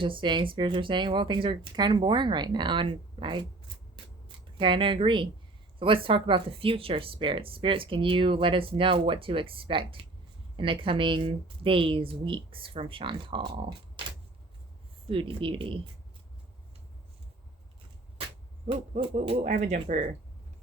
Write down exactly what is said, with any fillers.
just saying, spirits are saying, well, things are kind of boring right now, and I kind of agree. So let's talk about the future, spirits. Spirits, can you let us know what to expect in the coming days, weeks from Chantal? Foodie beauty. Whoa, whoa, whoa, whoa, I have a jumper.